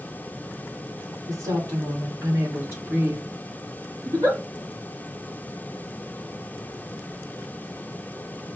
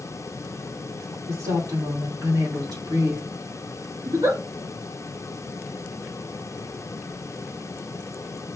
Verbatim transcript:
He stopped a moment, unable to breathe.